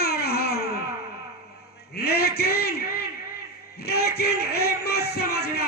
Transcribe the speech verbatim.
रहा हूं, लेकिन लेकिन एक मत समझना,